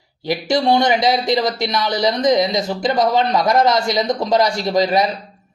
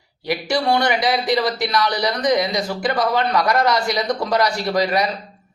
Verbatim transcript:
எட்டு மூணு ரெண்டாயிரத்தி இருபத்தி நாலுலேருந்து இந்த சுக்கிர பகவான் மகர ராசிலேருந்து கும்பராசிக்கு போயிடுறார்.